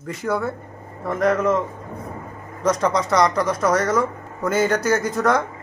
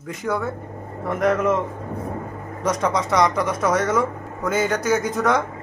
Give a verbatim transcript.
বেশি হবে, তখন দেখা গেলো দশটা পাঁচটা আটটা দশটা হয়ে গেল, উনি এটার থেকে কিছুটা